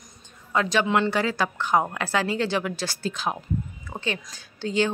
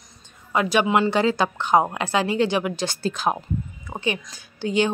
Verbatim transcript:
और जब मन करे तब खाओ, ऐसा नहीं कि ज़बरदस्ती खाओ। ओके, तो ये